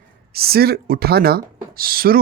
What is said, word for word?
सिर उठाना शुरू